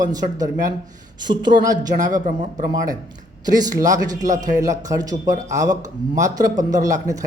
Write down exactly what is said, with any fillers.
પંસઠ દરમિયાન સૂત્રોના જણાવ્યા પ્રમાણે ત્રીસ લાખ જેટલા થયેલા ખર્ચ ઉપર આવક માત્ર પંદર લાખની